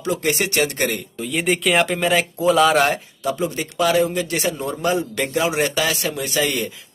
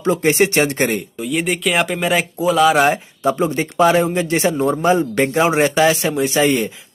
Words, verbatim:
आप लोग कैसे चेंज करें। तो ये देखिए यहाँ पे मेरा एक कॉल आ रहा है, तो आप लोग देख पा रहे होंगे जैसा नॉर्मल बैकग्राउंड रहता है सेम वैसा ही है।